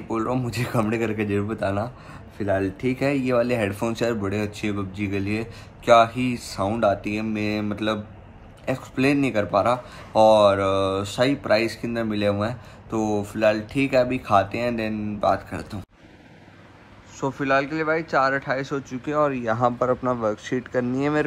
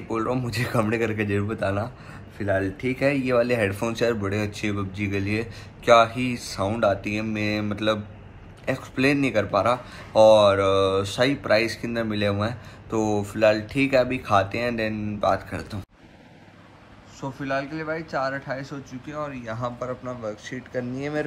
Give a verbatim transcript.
बोल रहा हूँ मुझे कमेंट करके जरूर बताना। फिलहाल ठीक है, ये वाले हेडफोन्स यार बड़े अच्छे हैं पबजी के लिए, क्या ही साउंड आती है, मैं मतलब एक्सप्लेन नहीं कर पा रहा, और सही प्राइस के अंदर मिले हुए हैं। तो फिलहाल ठीक है, अभी खाते हैं देन बात करता हूँ। सो so, फिलहाल के लिए भाई चार अट्ठाईस हो चुके हैं और यहाँ पर अपना वर्कशीट करनी है मेरे